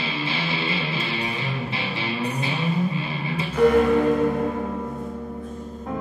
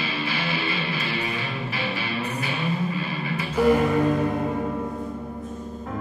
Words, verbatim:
(no speech)